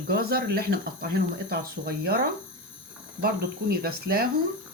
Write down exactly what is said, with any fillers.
الجزر اللي احنا مقطعينهم قطع صغيره برضو تكوني غسلاهم